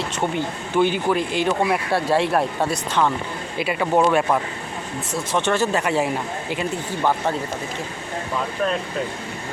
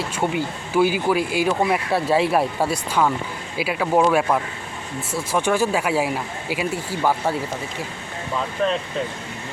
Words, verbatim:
ছবি তৈরি করে এই রকম একটা জায়গায় তাদের স্থান, এটা একটা বড় ব্যাপার, সচরাচর দেখা যায় না। এখান থেকে কী বার্তা দেবে তাদেরকে? বার্তা একটাই,